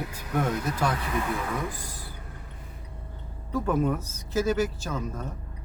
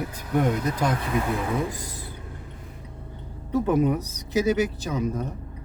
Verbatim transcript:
Evet, böyle takip ediyoruz. Dupamız kelebek camda